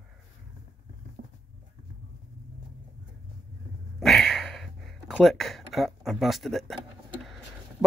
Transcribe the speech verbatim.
Click. Oh, I busted it.